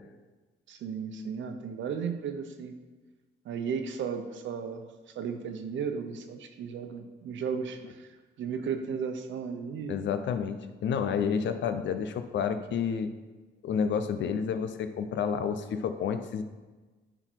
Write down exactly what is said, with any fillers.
Sim, sim. Ah, tem várias empresas assim. A E A que só, só, só liga para dinheiro, a Ubisoft que joga uns jogos de microtransação ali. Exatamente. Não, aí já tá, já deixou claro que o negócio deles é você comprar lá os FIFA Points